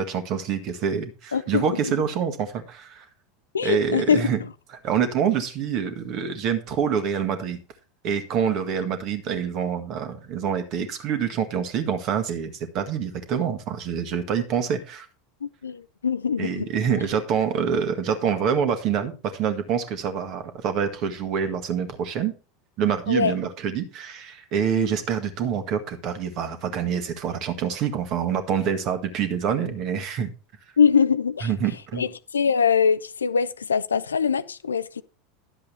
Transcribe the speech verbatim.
la Champions League. Et c'est, je vois que c'est leur chance, enfin. Et honnêtement, je suis, euh, j'aime trop le Real Madrid. Et quand le Real Madrid, ils ont, euh, ils ont été exclus du Champions League, enfin, c'est, c'est Paris directement. Enfin, je, je vais pas y penser. Et, et j'attends, euh, j'attends vraiment la finale. La finale, je pense que ça va, ça va être joué la semaine prochaine, le mardi ou bien Ouais. mercredi. Et j'espère de tout mon cœur que Paris va, va gagner cette fois la Champions League. Enfin, on attendait ça depuis des années. Et tu sais, euh, tu sais où est-ce que ça se passera le match? Où est-ce qu'il